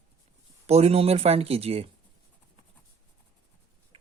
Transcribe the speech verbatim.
Polynomial find कीजिए।